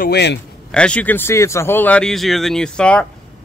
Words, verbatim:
the win. As you can see, it's a whole lot easier than you thought.